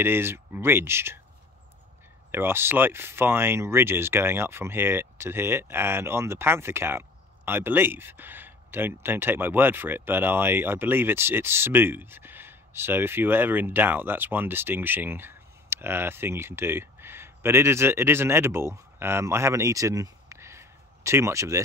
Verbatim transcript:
It is ridged. There are slight fine ridges going up from here to here, and on the Panther Cat, I believe, don't don't take my word for it, but I, I believe it's it's smooth. So if you were ever in doubt, that's one distinguishing uh, thing you can do. But it is a, it is an edible. Um, I haven't eaten too much of this.